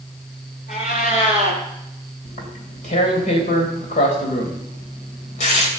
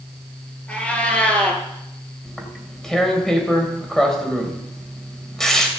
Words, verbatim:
Tearing paper across the room.